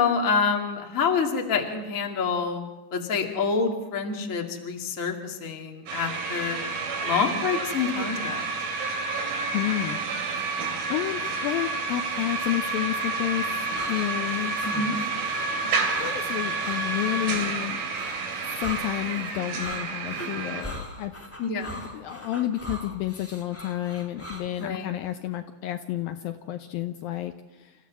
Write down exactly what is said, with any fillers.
So, um, how is it that you handle, let's say, old friendships resurfacing after long breaks in contact? Hmm. Um, well, I've had some experience with this, and Mhm. honestly, I really sometimes don't know how to feel. I Yeah. only because it's been such a long time, and then I'm kind Right. of asking my asking myself questions like,